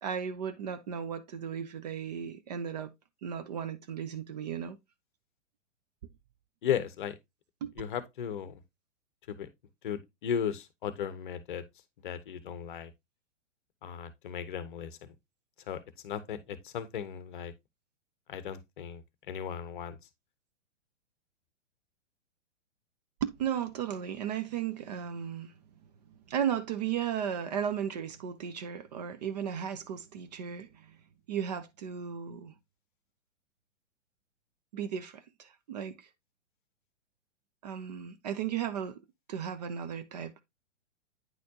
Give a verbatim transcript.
I would not know what to do if they ended up not wanting to listen to me, you know? Yes, like you have to to be, to use other methods that you don't like uh, to make them listen. So it's nothing. It's something like I don't think anyone wants. No, totally. And I think, um, I don't know, to be a elementary school teacher or even a high school teacher, you have to be different. Like, um, I think you have a, to have another type